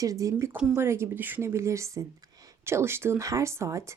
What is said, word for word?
bir kumbara gibi düşünebilirsin. Çalıştığın her saat